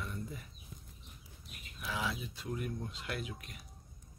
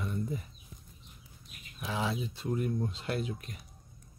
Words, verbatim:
하는데 아주 둘이 뭐 사이좋게